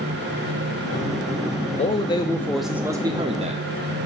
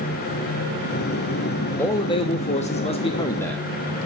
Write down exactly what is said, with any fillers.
All available forces must be hurried there.